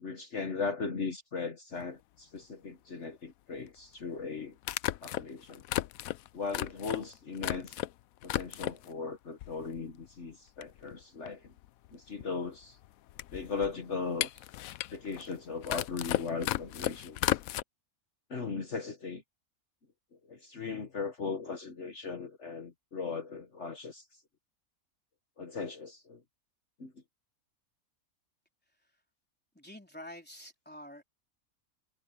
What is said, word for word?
which can rapidly spread sci- specific genetic traits through a population. While it holds immense potential for controlling disease vectors like mosquitoes, the ecological implications of outdoor wild populations necessitate extreme careful consideration and broad conscious consensus. Gene drives are